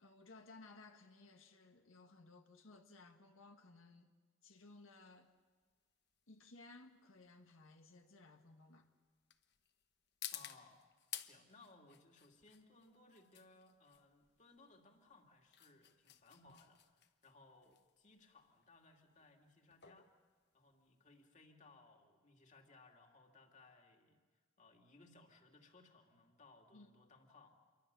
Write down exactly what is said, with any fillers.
呃，我知道加拿大肯定也是有很多不错的自然风光，可能其中的一天可以安排一些自然风光吧。哦，行，那我就首先多伦多这边儿，呃，多伦多的 downtown 还是挺繁华的，然后机场大概是在密西沙加，然后你可以飞到密西沙加，然后大概呃一个小时的车程能到多伦多 嗯，downtown。